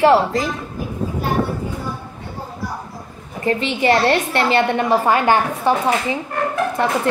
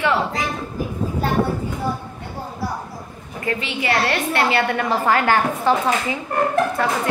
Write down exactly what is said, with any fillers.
Go, V. Okay, V, get this. Tell me out the number five. Stop talking. Talk